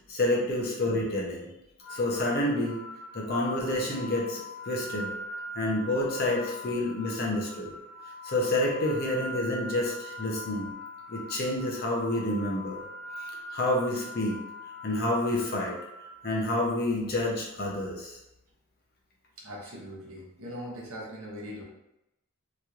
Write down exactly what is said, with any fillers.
selective storytelling. So suddenly, the conversation gets twisted and both sides feel misunderstood. So, selective hearing isn't just listening, it changes how we remember, how we speak, and how we fight, and how we judge others. Absolutely. You know, this has been a very